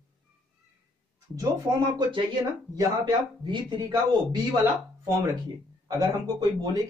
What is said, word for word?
जो फॉर्म आपको चाहिए ना, यहां पे आप वी थ्री का वो बी वाला फॉर्म रखिए। अगर हमको कोई बोले